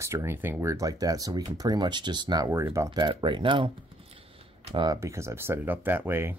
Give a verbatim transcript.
or anything weird like that. So we can pretty much just not worry about that right now uh, because I've set it up that way.